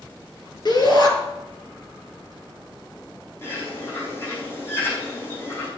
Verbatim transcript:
(no speech)